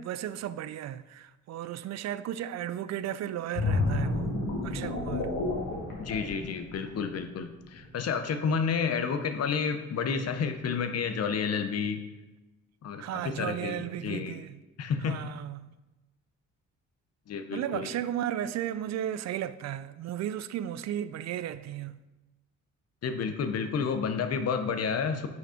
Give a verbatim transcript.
वैसे वो सब बढ़िया है। और उसमें शायद कुछ एडवोकेट या फिर लॉयर रहता है वो अक्षय कुमार। जी जी जी, बिल्कुल बिल्कुल। वैसे अक्षय कुमार ने एडवोकेट वाली बड़ी सारी फिल्में की है, जॉली एल एल बी और हाँ, काफी सारे जॉली की। एलएलबी जी। की थी। हाँ, जी मतलब बिल्कुल। अक्षय कुमार वैसे मुझे सही लगता है, मूवीज उसकी मोस्टली बढ़िया ही रहती हैं। जी बिल्कुल बिल्कुल, वो बंदा भी बहुत बढ़िया है।